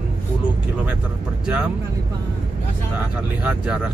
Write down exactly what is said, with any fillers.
puluh kilometer per jam. Kita akan lihat jarak